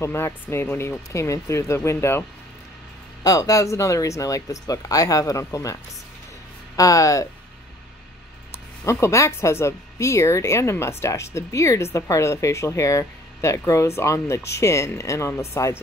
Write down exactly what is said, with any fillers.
Max made when he came in through the window. Oh, that was another reason I like this book. I have an Uncle Max. Uh, Uncle Max has a beard and a mustache. The beard is the part of the facial hair that grows on the chin and on the sides